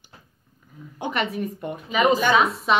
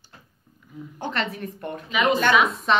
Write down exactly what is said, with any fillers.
o calzini sporchi. La rossa? La rossa.